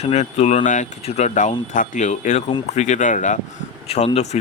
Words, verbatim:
তুলনায় কিছুটা ডাউন থাকলেও এরকম ক্রিকেটাররা ছন্দ